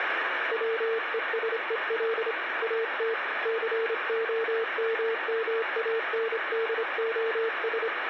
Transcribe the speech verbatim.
(no speech)